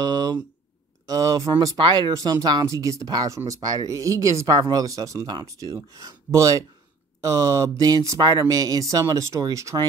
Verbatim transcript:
Um, uh, from a spider. Sometimes he gets the powers from a spider. He gets his power from other stuff sometimes too. But uh, then Spider-Man in some of the stories trains